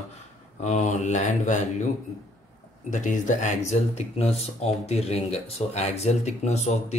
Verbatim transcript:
uh, land value, that is the axial thickness of the ring. So axial thickness of the